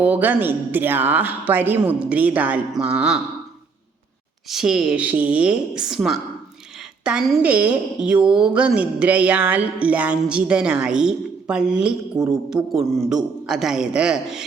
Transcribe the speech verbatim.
യോഗനിദ്ര പരിമുദ്രിതാത്മാ ശേഷേ സ്മ. തൻ്റെ യോഗനിദ്രയാൽ ലാഞ്ചിതനായി പള്ളിക്കുറുപ്പ് കൊണ്ടു, അതായത്